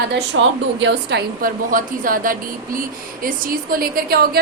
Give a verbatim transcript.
ज़्यादा शॉक्ड हो गया उस टाइम पर, बहुत ही ज़्यादा डीपली इस चीज़ को लेकर क्या हो गया,